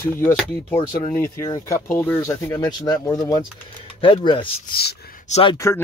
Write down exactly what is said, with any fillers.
two U S B ports underneath here, and cup holders. I think I mentioned that more than once. Headrests, side curtain